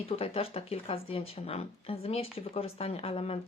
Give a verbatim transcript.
I tutaj też te kilka zdjęć się nam zmieści. Wykorzystanie elementów